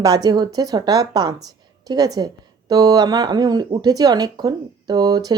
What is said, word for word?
বাজে হচ্ছে ছটা পাঁচ, ঠিক আছে। তো আমার আমি উঠেছি অনেকক্ষণ, তো ছেলে